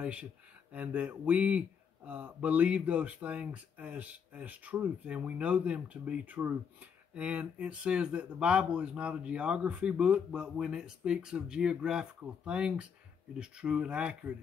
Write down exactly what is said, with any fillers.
and that we uh, believe those things as, as truth, and we know them to be true. And it says that the Bible is not a geography book, but when it speaks of geographical things, it is true and accurate.